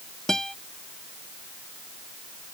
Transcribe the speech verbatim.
(no speech)